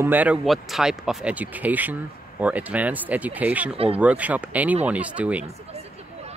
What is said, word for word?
No matter what type of education or advanced education or workshop anyone is doing,